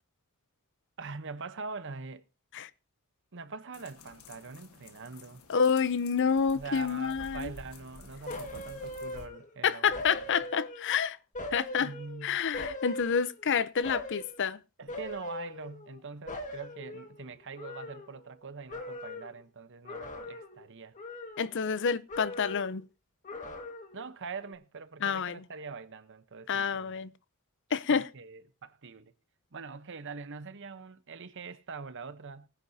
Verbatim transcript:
Ay, me ha pasado la de, me ha pasado la del pantalón entrenando. Uy, O no, qué sea, mal. baila, no, no soporto tanto culo el, el hombre. Mm, Entonces, caerte en la pista. Es que no bailo, entonces creo que si me caigo va a ser por otra cosa y no por bailar, entonces no estaría. Entonces, el pantalón. No, caerme, pero porque Ah, sé que no bueno. estaría bailando, entonces sí, Ah, como, bueno. como que factible. Bueno, ok, dale, no sería un elige esta o la otra.